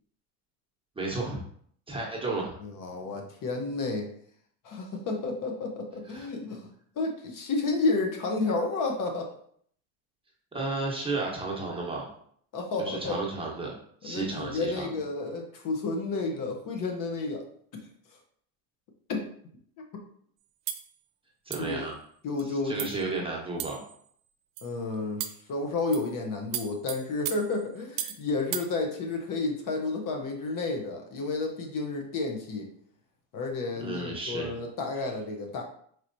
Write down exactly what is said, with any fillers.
没错，猜中了。啊，我天呐！呃，吸尘器是长条儿吗？嗯、是啊，长长的嘛，就是长哦，长的，那细长底下那细长的。个储存那个灰尘的那个，怎么样？就就就这个是有点难度吧？嗯，稍稍有一点难度，但是也是在其实可以猜出的范围之内的，因为它毕竟是电器，而且跟嗯，你说是。大概的这个大。